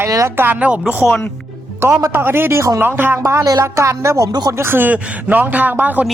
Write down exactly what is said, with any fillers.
เลยละกันนะผมทุกคนก็มาต่อกันที่ดีของน้องทางบ้านเลยละกันนะผมทุกคนก็คือน้องทางบ้านคนนี้